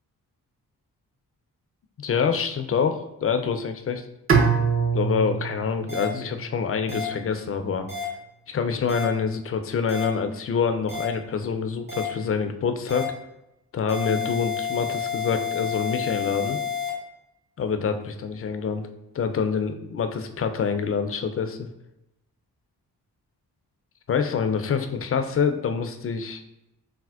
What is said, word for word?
Ja, stimmt auch. Ja, du hast eigentlich recht. Aber keine Ahnung, also ich habe schon einiges vergessen, aber ich kann mich nur an eine Situation erinnern, als Johann noch eine Person gesucht hat für seinen Geburtstag. Da haben mir du und Mathis gesagt, er soll mich einladen, aber der hat mich dann nicht eingeladen. Der hat dann den Mathis Platter eingeladen stattdessen. Ich weiß noch, in der fünften Klasse, da musste ich